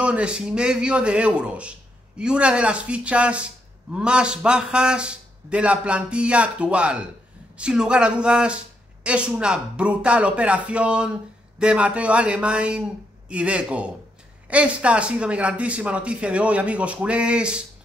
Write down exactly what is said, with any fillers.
millones y medio de euros y una de las fichas más bajas de la plantilla actual. Sin lugar a dudas, es una brutal operación de Matteo Alemany y Deco. Esta ha sido mi grandísima noticia de hoy, amigos culés.